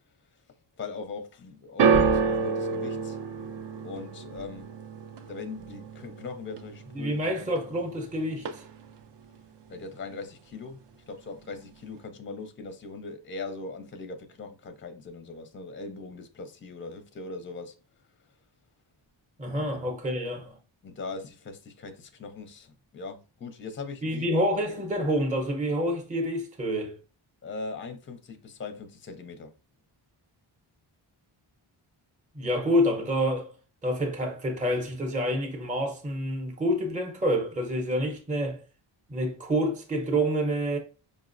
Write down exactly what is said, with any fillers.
weil auch, auch, auch aufgrund des Gewichts. Und ähm, da werden die Knochen werden solche Sprühen. Wie meinst du aufgrund des Gewichts? Ja, der hat dreiunddreißig Kilo. Ich glaube, so ab dreißig Kilo kann es schon mal losgehen, dass die Hunde eher so anfälliger für Knochenkrankheiten sind und sowas. Ne? So Ellbogendysplasie oder Hüfte oder sowas. Aha, okay, ja. Und da ist die Festigkeit des Knochens, ja, gut. Jetzt habe ich. Wie, wie hoch ist denn der Hund? Also, wie hoch ist die Risthöhe? Äh, einundfünfzig bis zweiundfünfzig Zentimeter. Ja, gut, aber da, da verte- verteilt sich das ja einigermaßen gut über den Körper. Das ist ja nicht eine, eine kurz gedrungene